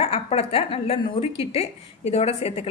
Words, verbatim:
அப்பளத்தை நல்லா நொறுக்கிட்டு இதோட சேர்த்துக்கலாம்.